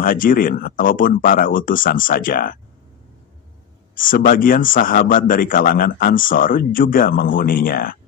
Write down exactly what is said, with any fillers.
Muhajirin ataupun para utusan saja. Sebagian sahabat dari kalangan Ansor juga menghuninya.